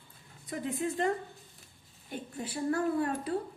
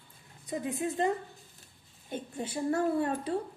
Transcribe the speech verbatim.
So this is the equation. Now we have to